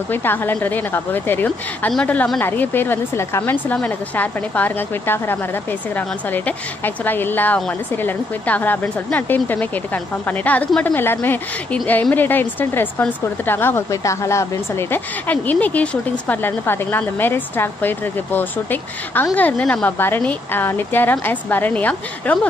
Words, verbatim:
Quit ஆகலன்றது எனக்கு அப்போவே தெரியும். அது மட்டும் இல்லாமல் நிறைய பேர் வந்து சில கமெண்ட்ஸ் எல்லாம் எனக்கு ஷேர் பண்ணி பாருங்கள் குவிட் ஆகிற மாதிரி தான் பேசுகிறாங்கன்னு சொல்லிட்டு. ஆக்சுவலாக இல்லை அவங்க வந்து சீரியலேருந்து குவிட் ஆகலாம் அப்படின்னு சொல்லிட்டு நான் டீம் டைமே கேட்டு கன்ஃபார்ம் பண்ணிவிட்டேன். அதுக்கு மட்டும் எல்லாருமே இமீடியட்டாக இன்ஸ்டன்ட் ரெஸ்பான்ஸ் கொடுத்துட்டாங்க அவங்க குவிட் ஆகலாம் அப்படின்னு சொல்லிட்டு. அண்ட் இன்னைக்கு ஷூட்டிங் ஸ்பாட்லேருந்து பார்த்தீங்கன்னா அந்த மேரேஜ் ட்ராக் போயிட்டு இருக்கு இப்போ ஷூட்டிங். அங்கேருந்து நம்ம பரணி நித்யாராம் எஸ் பரணியா ரொம்ப